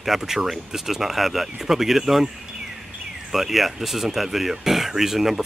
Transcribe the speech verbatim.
aperture ring. This does not have that. You could probably get it done, but yeah, this isn't that video. Reason number